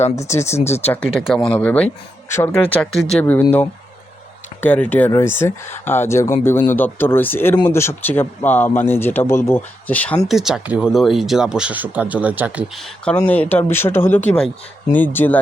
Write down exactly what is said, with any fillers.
জানতে চেয়েছেন যে চাকরিটা কেমন হবে। ভাই সরকারি চাকরির যে বিভিন্ন ক্যারিটিয়ার রয়েছে, যেরকম বিভিন্ন দপ্তর রয়েছে, এর মধ্যে সবচেয়ে মানে যেটা বলবো যে শান্তির চাকরি হলো এই জেলা প্রশাসক কার্যালয়ের চাকরি। কারণ এটার বিষয়টা হলো কি ভাই, নিজ জেলায়